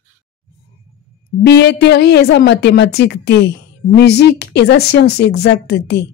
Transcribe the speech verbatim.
Billetterie eza mathématique te, musique eza science exacte te.